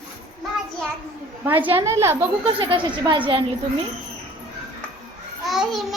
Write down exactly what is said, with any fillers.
भाजी आणली. भाजी आणायला? बघू कशा कशाची भाजी आणली तुम्ही.